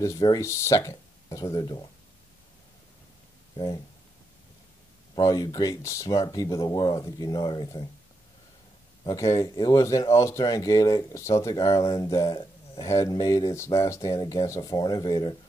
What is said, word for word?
this very second. That's what they're doing. Okay? For all you great, smart people of the world, I think you know everything. Okay, it was in Ulster and Gaelic, Celtic Ireland, that had made its last stand against a foreign invader